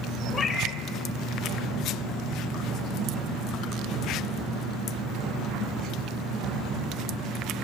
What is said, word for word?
(no speech)